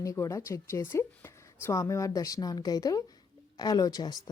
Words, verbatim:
అన్నీ కూడా చెక్ చేసి స్వామివారి దర్శనానికి అయితే అలో చేస్తారు.